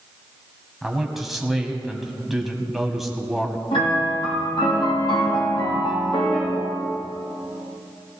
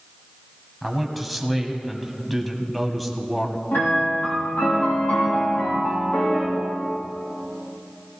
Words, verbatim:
I went to sleep and didn't notice the water.